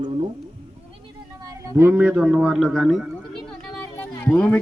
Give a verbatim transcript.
భూమి మీద ఉన్నవారిలో కానీ భూమి